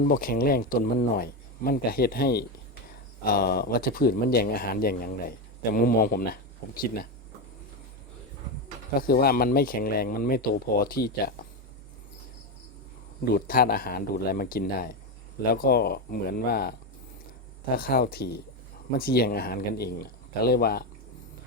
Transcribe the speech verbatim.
บ่แข็งแรงต้นมันหน่อยมันก็เฮ็ดให้เอ่อวัชพืชมันแย่งอาหารแย่งอย่างไรแต่มุมมองผมนะผมคิดนะก็คือว่ามันไม่แข็งแรงมันไม่โตพอที่จะดูดธาตุอาหารดูดอะไรมากินได้แล้วก็เหมือนว่าถ้าข้าวถี่มันสิแย่งอาหารกันเองก็เลยว่า